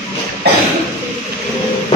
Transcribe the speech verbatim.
(no speech)